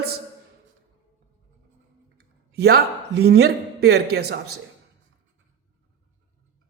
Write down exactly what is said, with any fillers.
या linear pair के हिसाब से।